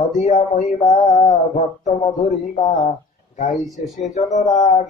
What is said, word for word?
নদিয়া মহিমা ভক্ত মধুরিমা গাইছে সেজন রাগ